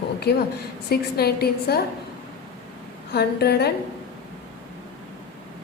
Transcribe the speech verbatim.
ஓகேவா? Six nineteens R hundred and